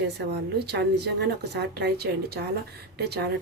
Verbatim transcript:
చేసేవాళ్ళు. చాలా నిజంగానే ఒకసారి ట్రై చేయండి. చాలా అంటే చాలా